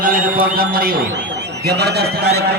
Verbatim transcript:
Jabardast